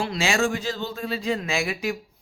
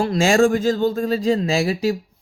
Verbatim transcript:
narrow বেজেল বলতে গেলে যে নেগেটিভ